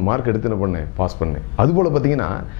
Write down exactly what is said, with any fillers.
Mark எடுத்து என்ன பண்ணேன், பாஸ் பண்ணேன். அதுபோல் பார்த்தீங்கன்னா